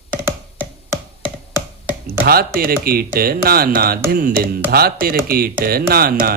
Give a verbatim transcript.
धा तिरकीट नाना धिन दिन धा तिरकीट नाना